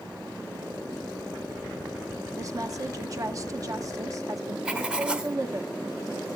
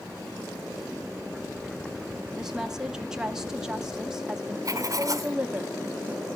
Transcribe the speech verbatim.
This message addressed to justice has been faithfully delivered.